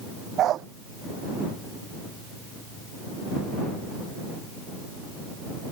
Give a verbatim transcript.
(no speech)